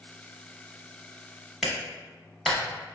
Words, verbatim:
(no speech)